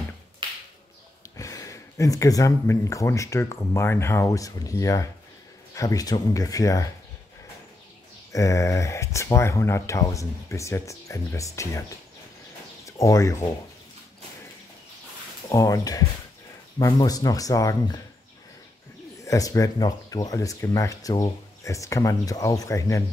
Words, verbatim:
Insgesamt mit dem Grundstück und mein Haus und hier habe ich so ungefähr äh, zweihunderttausend bis jetzt investiert. Euro. Und man muss noch sagen, es wird noch durch alles gemacht, so, es kann man so aufrechnen,